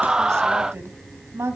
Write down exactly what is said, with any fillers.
She's sleeping.